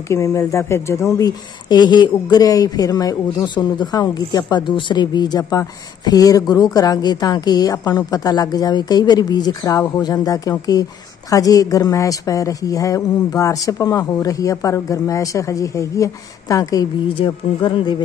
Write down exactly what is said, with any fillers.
किवें मिलदा। फिर जदों भी ये उगरिया ही फिर मैं उदों सोनू दिखाऊंगी ते आपां दूसरे बीज आपां फिर ग्रो करांगे ताकि आपां नूं पता लग जाए। कई बारी बीज खराब हो जाता क्योंकि हजे गरमैश पै रही है, ऊँ बारिश भावें हो रही है पर गरमैश हजे हैगी है ताकि बीज पुंगरन दे